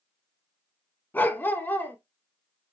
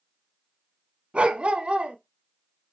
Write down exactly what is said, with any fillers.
(no speech)